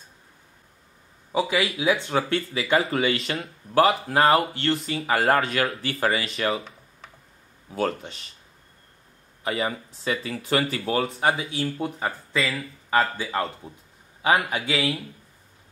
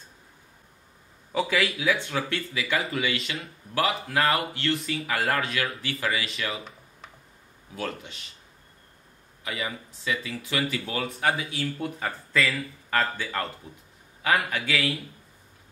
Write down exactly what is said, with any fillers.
Okay, let's repeat the calculation, but now using a larger differential voltage. I am setting twenty volts at the input, at ten at the output. And again,